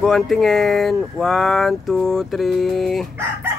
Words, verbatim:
Buan tingin. One, two, three.